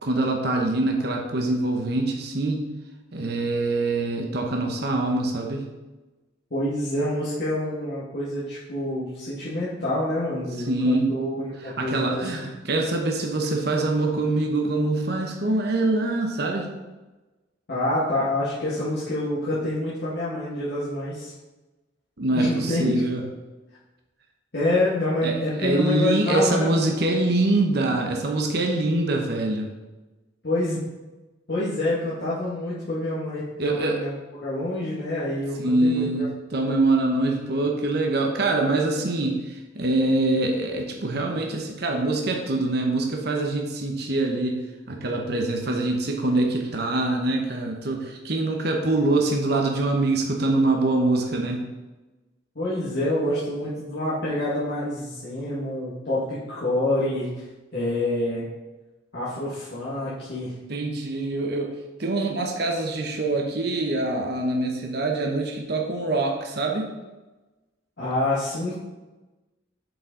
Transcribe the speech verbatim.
quando ela tá ali naquela coisa envolvente, assim, é, toca a nossa alma, sabe? Pois é, a música é uma coisa, tipo, sentimental, né, mano? Eu, quando Sim. ouço muita coisa Aquela, dessa. quero saber se você faz amor comigo como faz com ela, sabe? Ah, tá. Acho que essa música eu cantei muito pra minha mãe no Dia das Mães. Não é possível. É, minha mãe, é porque É, é minha mãe gosta de lin... Essa baladas. música é linda. Essa música é linda, velho. Pois, pois é, eu cantava muito pra minha mãe. Eu, Minha mãe, minha mãe eu- mora longe, né? Aí eu cantei muito pra ela. Sim, tua memória longe, pô, que legal. Cara, mas assim, é, é, tipo, realmente, assim, cara, música é tudo, né? Música faz a gente sentir ali aquela presença, faz a gente se conectar, né, cara? Tu- quem nunca pulou assim do lado de um amigo escutando uma boa música, né? Pois é, eu gosto muito de uma pegada mais emo, popcore, é, afrofunk. Entendi. Eu, eu- Tem um- umas casas de show aqui a- a- na minha cidade à noite que tocam rock, sabe? Ah, sim,